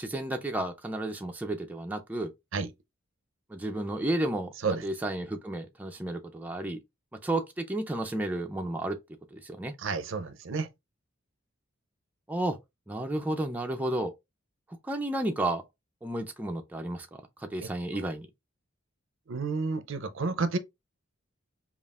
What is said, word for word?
自然だけが必ずしも全てではなく、はい。ま、自分の家でもそうです。家庭菜園含め楽しめることがあり、ま、長期的に楽しめるものもあるっていうことですよね。はい、そうなんですよね。ああ、なるほどなるほど。他に何か思いつくものってありますか？家庭えっと菜園以外に。うーん、っていうか、この家庭